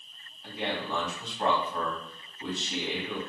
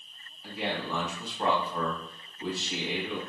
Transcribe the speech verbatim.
Again, lunch was Roquefort, which she ate